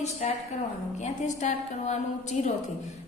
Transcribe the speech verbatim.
Start કરવાનું, ક્યાંથી start કરવાનું? જીરો થી.